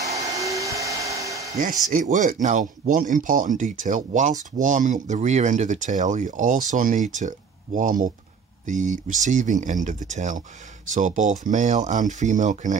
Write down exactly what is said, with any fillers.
Yes, it worked. Now, one important detail, whilst warming up the rear end of the tail, you also need to warm up the receiving end of the tail. So both male and female connectors